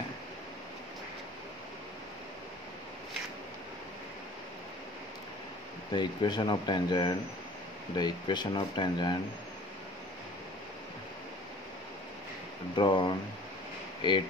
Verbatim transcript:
the equation of tangent the equation of tangent drawn a